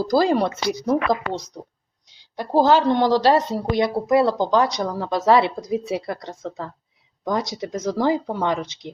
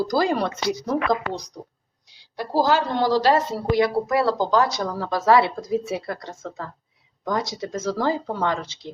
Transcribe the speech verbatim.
Готуємо цвітну капусту. Таку гарну молодесеньку я купила, побачила на базарі. Подивіться, яка красота. Бачите, без одної помарочки.